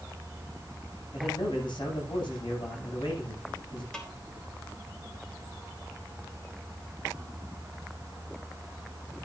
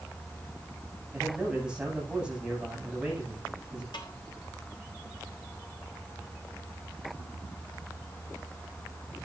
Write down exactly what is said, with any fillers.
As I noted, the sound of voices nearby had awakened me.